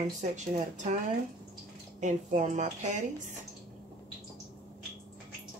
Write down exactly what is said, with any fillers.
section at a time and form my patties.